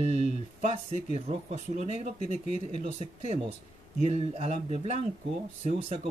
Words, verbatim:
El fase, que es rojo, azul o negro, tiene que ir en los extremos. Y el alambre blanco se usa como